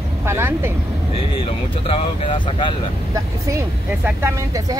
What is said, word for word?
para adelante. Sí, y lo mucho trabajo que da sacarla. Da, sí, exactamente. Ese es